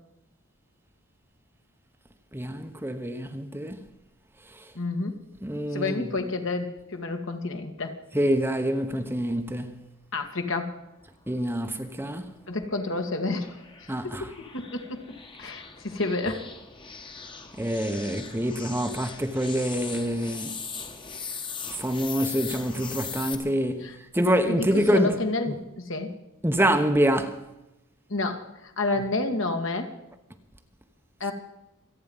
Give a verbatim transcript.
bianco e verde. Mm-hmm. Mm. Se vuoi mi puoi chiedere più o meno il continente. Sì, dai, dimmi il continente. Africa. In Africa. Aspetta che controllo se è vero. Ah. Sì, sì, è vero. E qui però, a parte quelle famose, diciamo, più importanti, tipo il tipico nel... sì. Zambia. No, allora nel nome... Eh...